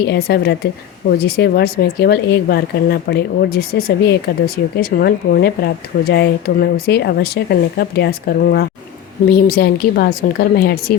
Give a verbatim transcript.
ऐसा व्रत हो जिसे वर्ष में केवल एक बार करना पड़े और जिससे सभी एकादशियों के समान पुण्य प्राप्त हो जाए तो मैं उसे अवश्य करने का प्रयास करूँगा। भीमसेन की बात सुनकर महर्षि